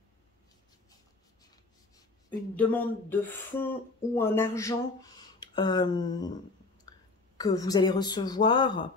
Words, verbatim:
une demande de fonds ou un argent euh, que vous allez recevoir